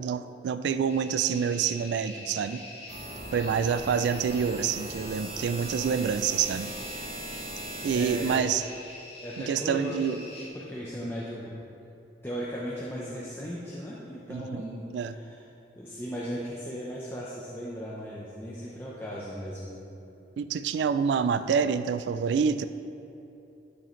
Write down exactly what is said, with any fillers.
não, não pegou muito assim meu ensino médio, sabe? Foi mais a fase anterior, assim, que eu lembro, tenho muitas lembranças, sabe? E, é, mas, é em questão de... Porque o ensino médio, teoricamente, é mais recente, né? Então, é. Você imagina que seria mais fácil se lembrar, mas nem sempre é o caso mesmo. E tu tinha alguma matéria, então, favorita?